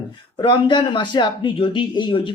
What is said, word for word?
রমজান মাসে আপনি যদি এই